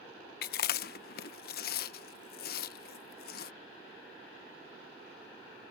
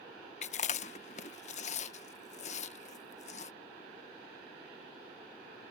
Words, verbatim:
(no speech)